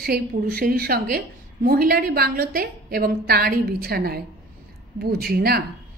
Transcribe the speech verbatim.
সেই পুরুষেরই সঙ্গে মহিলারই বাংলোতে এবং তাঁরই বিছানায়। বুঝি না